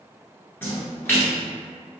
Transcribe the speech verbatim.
(no speech)